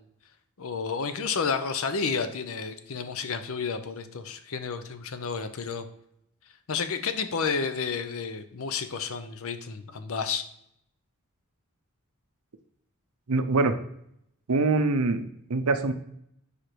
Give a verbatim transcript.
O, o incluso la Rosalía tiene, tiene música influida por estos géneros que estoy escuchando ahora, pero no sé, ¿qué, qué tipo de, de- de músicos son Rhythm and Bass? No, bueno, un, un caso